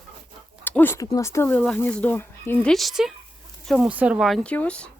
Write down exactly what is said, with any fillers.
Ось тут настелила гніздо індичці, в цьому серванті ось.